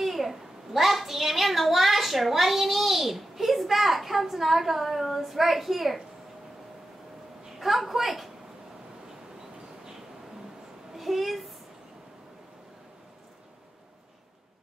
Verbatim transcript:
Lefty, I'm in the washer. What do you need? He's back. Captain Argyle is right here. Come quick. He's